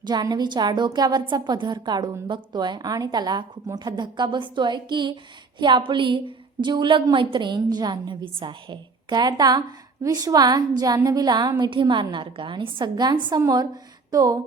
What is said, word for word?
जान्हवीच्या डोक्यावरचा पदर काढून बघतोय आणि त्याला खूप मोठा धक्का बसतोय की ही आपली जिवलग मैत्रीण जान्हवीच आहे. काय आता विश्वा जान्हवीला मिठी मारणार का आणि सगळ्यांसमोर तो